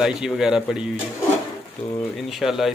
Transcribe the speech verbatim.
इलायची वगैरह पड़ी हुई है। तो इंशाल्लाह